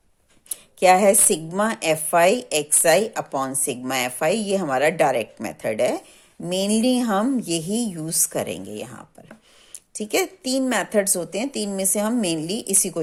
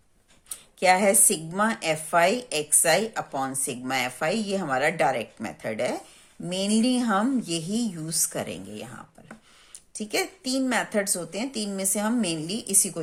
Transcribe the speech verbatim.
क्या है, sigma F I x I upon sigma F I, ये हमारा डायरेक्ट मेथड है। मेनली हम यही यूज करेंगे यहाँ पर, ठीक है। तीन मेथड्स होते हैं, तीन में से हम मेनली इसी को